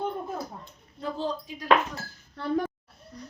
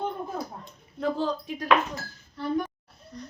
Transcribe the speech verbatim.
नको तिथं नको.